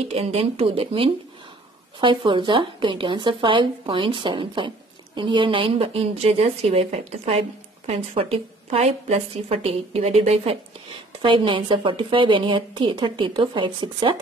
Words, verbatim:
eight and then two. That means five fours are twenty-one. So five point seven five. And here nine increases three by five. The five finds forty-five plus three, forty-eight divided by five. five nines are forty-five and here thirty. So five six are